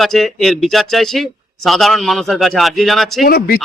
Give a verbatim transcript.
কাছে এর বিচার চাইছি, সাধারণ মানুষের কাছে আর্জি জানাচ্ছি।